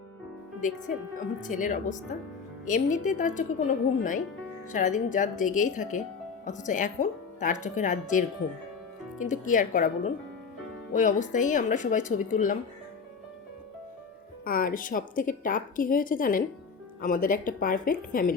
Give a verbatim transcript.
দেখছেন আমার ছেলের অবস্থা, এমনিতে তার চোখে কোনো ঘুম নাই, সারাদিন রাত জেগেই থাকে, অথচ এখন তার চোখে রাজ্যের ঘুম। কিন্তু কি আর করা বলুন, ওই অবস্থায় আমরা সবাই ছবি তুললাম। আর সব থেকে টাফ কী হয়েছে জানেন, আমাদের একটা পারফেক্ট ফ্যামিলি